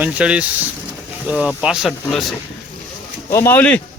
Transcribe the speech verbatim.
पंचेचाळीस पासष्ट प्लस आहे. ओ माऊली